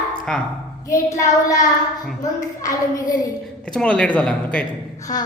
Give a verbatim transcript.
हा गेट लावला मग आलो मी घरी. त्याच्यामुळे लेट झाला काय तू? हा.